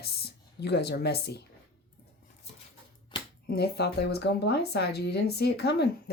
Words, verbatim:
You guys are messy. And they thought they was going to blindside you. You didn't see it coming.